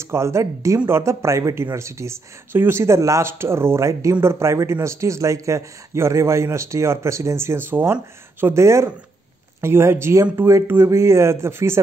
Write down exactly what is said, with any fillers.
called the deemed or the private universities. So you see the last row, right? Deemed or private universities like uh, your Reva University or Presidency and so on. So there you have G M two A two A B, uh, the fees